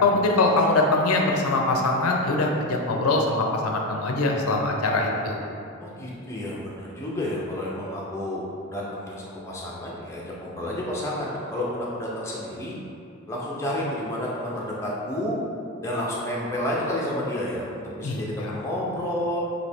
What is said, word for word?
Oh, mungkin kalau kamu datangnya bersama pasangan, ya udah ajak ngobrol sama pasangan kamu aja selama acara itu. Oh gitu ya, bener juga ya kalau emang aku datangnya sama pasangan, ya ajak ngobrol aja pasangan. Kalaupun aku datang sendiri, langsung cari nih di mana teman terdekatku dan langsung nempel aja kali sama dia ya, untuk bisa jadi teman Iya. ngobrol.